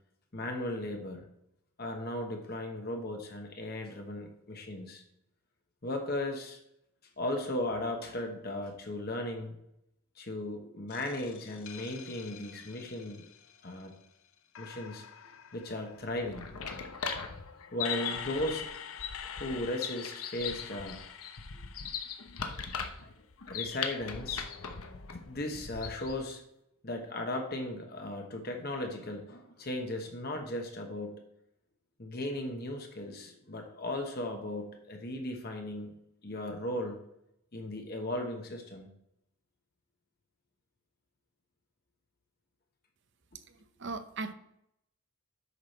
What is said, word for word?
manual labor are now deploying robots and A I driven machines. Workers also adapted uh, to learning to manage and maintain these mission, uh, missions which are thriving, while those who resist faced uh, resilience. This uh, shows that adapting uh, to technological change is not just about gaining new skills but also about redefining your role in the evolving system. Oh,